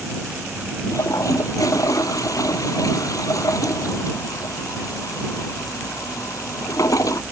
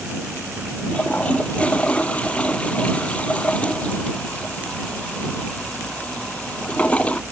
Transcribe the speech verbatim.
(no speech)